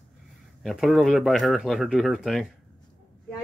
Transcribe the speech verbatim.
Yeah, put it over there by her. Let her do her thing.